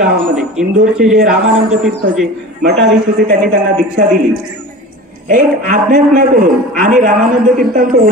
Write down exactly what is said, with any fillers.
गावामध्ये इंदोरचे जे रामानंद तीर्थ जे मठाधीश होते त्यांनी त्यांना दीक्षा दिली। एक आध्यात्माकडून आणि रामानंद तीर्थांचं